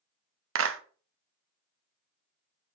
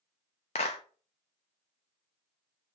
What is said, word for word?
(no speech)